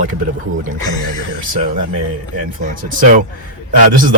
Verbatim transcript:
like a bit of a hooligan coming over here, so that may influence it. So uh, this is the